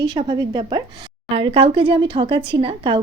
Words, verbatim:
এই স্বাভাবিক ব্যাপার। আর কাউকে যে আমি ঠকাচ্ছি না, কাউ